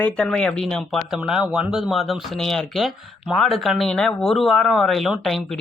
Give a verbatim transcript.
நிலைத்தன்மை அப்படின்னு நம்ம பார்த்தோம்னா ஒன்பது மாதம் சினையாக இருக்குது. மாடு கண்ணுன ஒரு வாரம் வரையிலும் டைம் பிடி